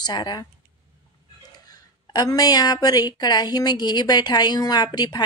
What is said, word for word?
सारा। अब मैं यहाँ पर एक कढ़ाई में घी बैठाई हूँ। आप रिफाइंड